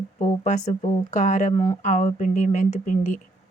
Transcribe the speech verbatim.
ఉప్పు, పసుపు, కారము, ఆవుపిండి, మెంతిపిండి